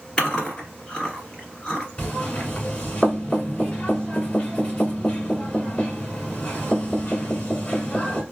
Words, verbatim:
(no speech)